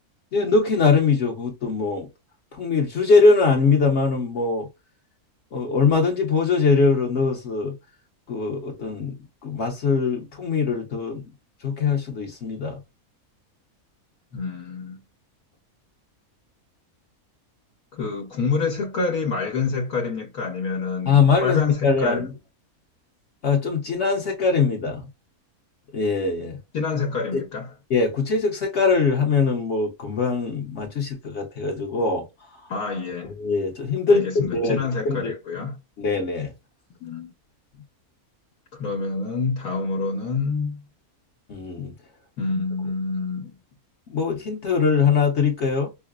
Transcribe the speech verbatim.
예, 넣기 나름이죠. 그것도 뭐 풍미 주재료는 아닙니다만은 뭐 어, 얼마든지 보조 재료로 넣어서 그 어떤 그 맛을 풍미를 더 좋게 할 수도 있습니다. 음, 그 국물의 색깔이 맑은 색깔입니까? 아, 아니면은 맑은 빨간 색깔이 색깔, 아니, 아, 좀 진한 색깔입니다. 예, 예. 진한 예, 색깔입니까? 예, 구체적 색깔을 하면은 뭐 금방 맞추실 것 같아가지고 아, 예. 예, 좀 힘들 알겠습니다. 텐데. 진한 색깔이고요. 네네. 음, 그러면은 다음으로는 음, 음, 뭐 힌트를 하나 드릴까요?